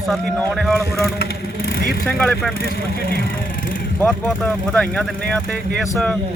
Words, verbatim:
ਸਾਥੀ ਨੌਨਿਹਾਲ ਹੋਰਾਂ ਨੂੰ ਦੀਪ ਸਿੰਘ ਵਾਲੇ ਪਿੰਡ ਦੀ ਸਮੁੱਚੀ ਟੀਮ ਨੂੰ ਬਹੁਤ ਬਹੁਤ ਵਧਾਈਆਂ ਦਿੰਦੇ ਆ ਤੇ ਇਸ